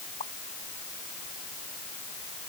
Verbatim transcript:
(no speech)